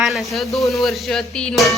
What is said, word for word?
लहान असं दोन वर्ष तीन वर्ष